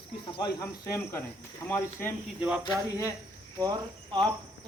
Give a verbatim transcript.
इसकी सफाई हम स्वयं करें, हमारी स्वयं की जवाबदारी है। और आप